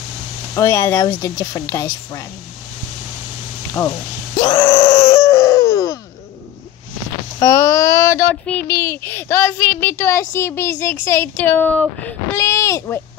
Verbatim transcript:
Oh yeah, that was the different guy's friend. Oh. Oh, don't feed me. Don't feed me to S C P six eight two. Please. Wait.